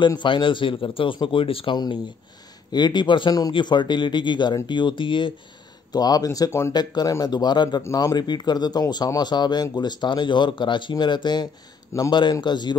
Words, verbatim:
And final cell करते हैं, उसमें कोई डिस्काउंट नहीं है। अस्सी परसेंट उनकी फर्टिलिटी की गारंटी होती है। तो आप इनसे कांटेक्ट करें। मैं दोबारा नाम रिपीट कर देता हूँ, उसामा साहब हैं, गुलिस्तान जौहर कराची में रहते हैं। नंबर है इनका जीरो